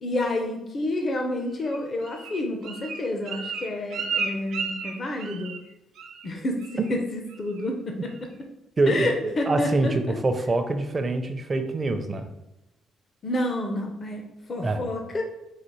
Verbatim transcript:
E aí que realmente eu eu afirmo, com certeza, eu acho que é é é válido esse esse estudo. Eu eu assim, tipo, fofoca é diferente de fake news, né. Não, não, é É. fofoca